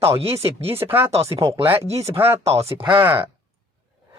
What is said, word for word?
ต่อยี่สิบ ยี่สิบห้าต่อสิบหกและยี่สิบห้าต่อสิบห้า